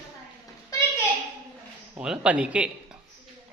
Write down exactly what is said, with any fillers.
Wala paniki.